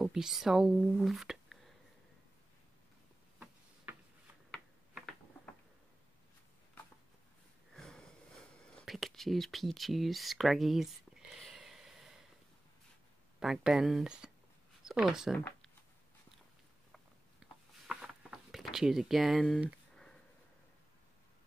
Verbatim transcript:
will be solved. Pikachus, Pichus, Scraggies, Bagbends. It's awesome. Pikachus again.